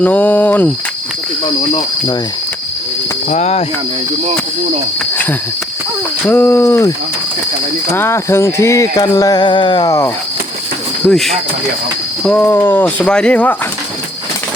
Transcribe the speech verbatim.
นู่นติดบ้านนู่นเนาะเลยไปงานไหนจุ่มหม้อข้าวมูเนาะเฮ้ยมาถึงที่กันแล้วเฮ้ยโอ้สบายดีพ่อ